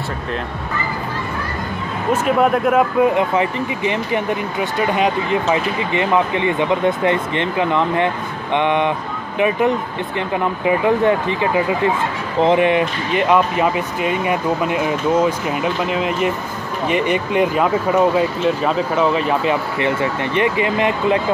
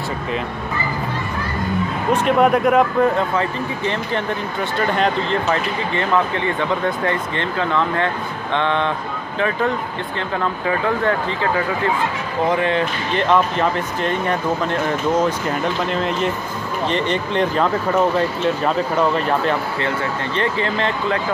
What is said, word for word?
सकते हैं। उसके बाद अगर आप फ़ाइटिंग की गेम के अंदर इंटरेस्टेड हैं तो ये फ़ाइटिंग की गेम आपके लिए ज़बरदस्त है। इस गेम का नाम है टर्टल, इस गेम का नाम टर्टल्स है, ठीक है, टर्टल टिप्स। और ये आप यहाँ पे स्टीयरिंग है, दो बने दो इसके हैंडल बने हुए हैं। ये ये एक प्लेयर यहाँ पे खड़ा होगा, एक प्लेयर यहाँ पे खड़ा होगा, यहाँ पे आप खेल सकते हैं। ये गेम है कलेक्ट